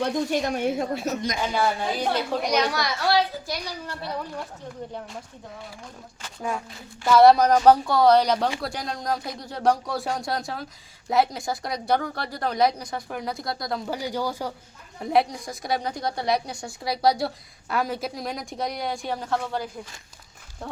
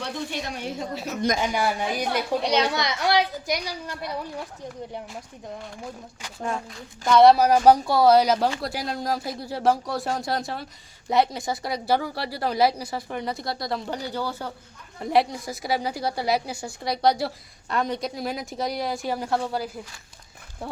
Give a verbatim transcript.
બધું છે તમે જોઈ શકો છો. ના ના ના એટલે ખોટું બોલે. અમાર ચેનલ માં પેલા ઓલી મસ્તી હતું એટલે અમે મસ્તી તો મોજ મસ્તી. હા તારા મારો બંકો એટલે બંકો ચેનલ નું નામ થઈ ગયું છે બંકો સેવન સેવન સેવન. લાઈક ને સબસ્ક્રાઇબ જરૂર કરજો. તમે લાઈક ને સબસ્ક્રાઇબ નથી કરતા તમે ભલે જોવો છો. લાઈક ને સબસ્ક્રાઇબ નથી કરતા લાઈક ને સબસ્ક્રાઇબ કરજો. અમે કેટલી મહેનતથી કરી રહ્યા છીએ અમને ખબર પડે છે.